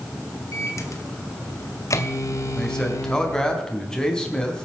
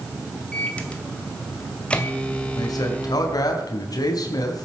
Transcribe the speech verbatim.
They said a telegraph to J. Smith